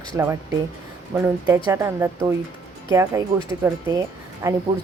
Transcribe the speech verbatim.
वाटते, म्हणून त्याच्यात अंदाज तो इतक्या काही गोष्टी करते आणि पुढच्या